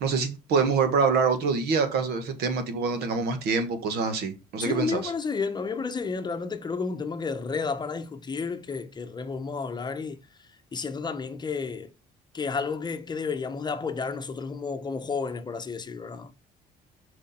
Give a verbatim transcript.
No sé si podemos ver para hablar otro día, acaso, de este tema, tipo cuando tengamos más tiempo, cosas así. No sé Sí, qué a mí me pensás. parece bien, a mí me parece bien. Realmente creo que es un tema que re da para discutir, que, que re podemos hablar y, y siento también que, que es algo que, que deberíamos de apoyar nosotros como, como jóvenes, por así decirlo, ¿verdad?